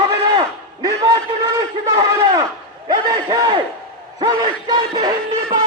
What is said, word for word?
হবে না, নির্বাচন অনুষ্ঠিত হবে না। এদেশে সংস্কারবিহীন